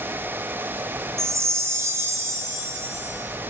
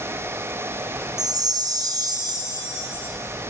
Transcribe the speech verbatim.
(no speech)